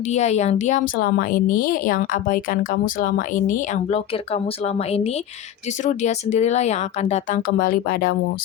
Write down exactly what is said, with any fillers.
dia yang diam selama ini, yang abaikan kamu selama ini, yang blokir kamu selama ini, justru dia sendirilah yang akan datang kembali padamu.